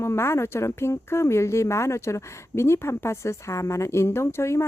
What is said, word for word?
만 오천 원, 핑크 뮬리 만 오천 원, 미니 팜파스 사만 원, 인동초 이만